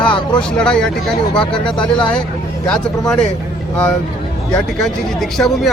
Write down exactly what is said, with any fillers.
हा आक्रोश लढा या ठिकाणी उभा करण्यात आलेला आहे. त्याचप्रमाणे या ठिकाणची जी दीक्षाभूमी